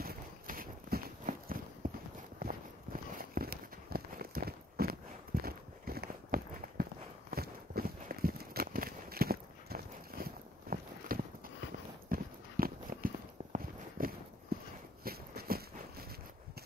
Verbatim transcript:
(no speech)